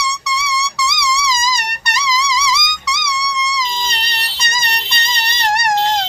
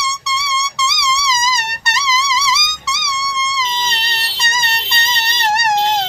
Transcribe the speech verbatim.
(no speech)